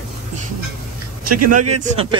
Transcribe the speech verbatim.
Chicken nuggets.